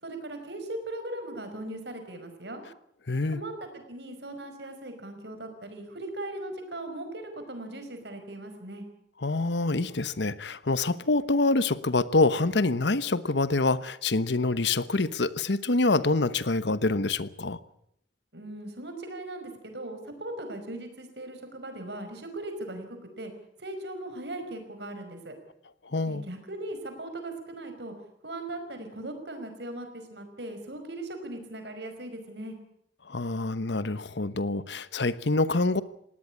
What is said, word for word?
それから研修プログラムが導入されていますよ。へえ。困った時に相談しやすい環境だったり、振り返りの時間を設けることも重視されていますね。ああ、いいですね。あの、サポートがある職場と反対にない職場では、新人の離職率、成長にはどんな違いが出るんでしょうか？うん、その違いなんですけど、サポートが充実している職場では離職率が低くて成長も早い傾向があるんです。で、は逆にサポートが少ないと不安だったり孤独感が強まってしまって早期離職につながりやすいですね。あ、ああ、なるほど。最近の看護